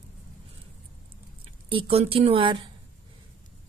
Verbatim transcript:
y continuar